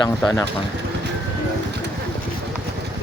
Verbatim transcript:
lang to anak.